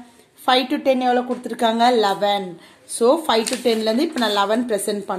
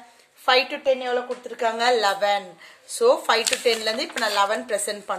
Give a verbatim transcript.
five to ten எவ்வளவு கொடுத்திருக்காங்க eleven. So five to ten ல இருந்து இப்ப நான் eleven present பண்றேன்.